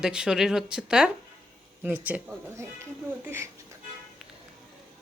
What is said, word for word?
দেখ শরীর হচ্ছে তার নিচে।